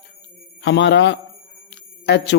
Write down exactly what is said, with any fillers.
हमारा एच